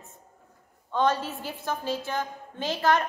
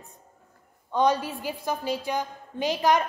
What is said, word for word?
All these gifts of nature make our